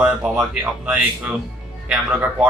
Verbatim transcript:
पावा कि अपना एक कैमरा का